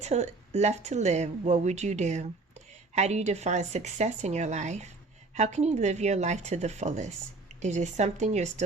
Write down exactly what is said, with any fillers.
to, left to live, what would you do? How do you define success in your life? How can you live your life to the fullest? Is it something you're still